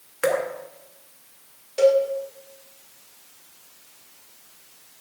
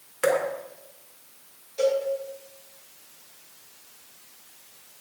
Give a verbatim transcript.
(no speech)